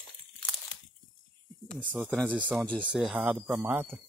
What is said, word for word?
essa transição de cerrado para mata.